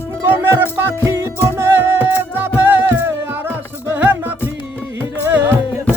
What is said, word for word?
বনের পাখি বনে যাবে আর আসবে না ফিরে।